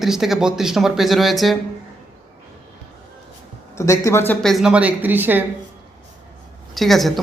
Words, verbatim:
একত্রিশ থেকে বত্রিশ নম্বর পেজে রয়েছে। তো দেখতে পাচ্ছ পেজ নাম্বার একত্রিশে, ঠিক আছে।